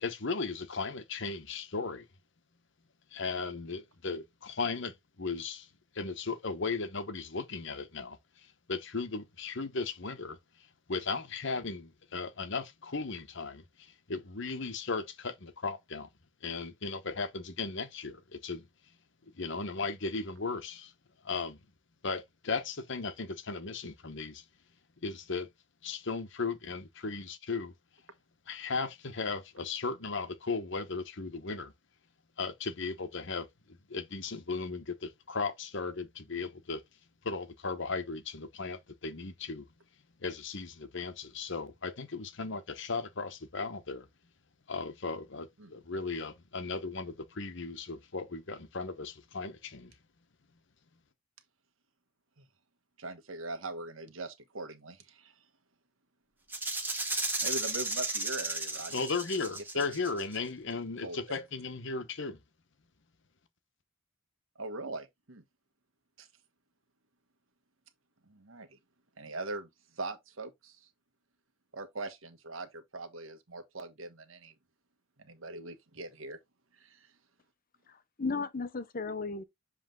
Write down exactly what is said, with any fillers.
it really is a climate change story. And the, the climate was, and it's a way that nobody's looking at it now, but through the through this winter, without having uh, enough cooling time, it really starts cutting the crop down. And, you know, if it happens again next year, it's a, you know, and it might get even worse. Um, but that's the thing I think that's kind of missing from these, is that stone fruit and trees too have to have a certain amount of cool weather through the winter uh, to be able to have a decent bloom and get the crop started, to be able to put all the carbohydrates in the plant that they need to as the season advances. So I think it was kind of like a shot across the bow there of uh, uh, really a, another one of the previews of what we've got in front of us with climate change. Trying to figure out how we're going to adjust accordingly. Maybe they'll move them up to your area, Roger. Well, they're here. They're here, and they and it's affecting them here too. Oh, really? Hmm. All righty. Any other thoughts, folks, or questions? Roger probably is more plugged in than any anybody we could get here. Not necessarily